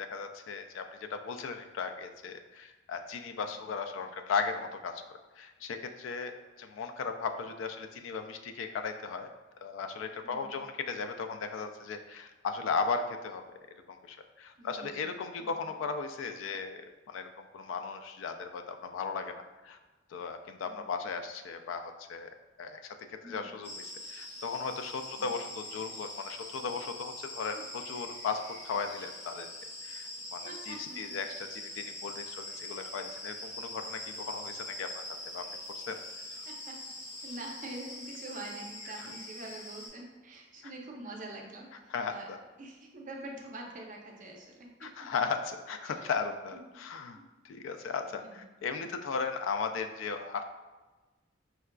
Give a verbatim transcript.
দেখা যাচ্ছে যে আপনি যেটা বলছিলেন একটু আগে যে আ চিনি বা সুগার আসলে অনেকটা ড্রাগের মতো কাজ করে। সেক্ষেত্রে যে মন খারাপ ভাবটা যদি আসলে চিনি বা মিষ্টি খেয়ে কাটাইতে হয়, তো আসলে এটার প্রভাব যখন কেটে যাবে তখন দেখা যাচ্ছে যে আসলে আবার খেতে হবে এরকম বিষয়। তো আসলে এরকম কি কখনো করা হইছে যে মানে এরকম কোন মানুষ যাদের হয়তো আপনার ভালো লাগে না। তো কিন্তু আপনার বাসায় আসছে বা হচ্ছে অ্যা একসাথে খেতে যাওয়ার সুযোগ হইছে। তখন হয়তো শত্রুতাবশত জোর কর মানে শত্রুতাবশত হচ্ছে ধরেন প্রচুর ফাস্ট ফুড খাওয়ায় দিলেন তাদেরকে। মানে চিজ-টিজ extra চিনি-টিনি, cold drinks told drinks এগুলো খাওয়ায় দিচ্ছেন। এরকম কোন ঘটনা কি কখনো হইছে নাকি আপনার সাথে বা আপনি করছেন? না, এরকম কিছু হয়নি। কিন্তু আপনি যেভাবে বলছেন শুনে খুব মজা লাগলো। আ আচ্ছা, ব্যাপারটা মাথায় রাখা যায় আসলে। আচ্ছা। দারুণ, দারুণ। ঠিক আছে। আচ্ছা। হুম। এমনিতে ধরেন আমাদের যে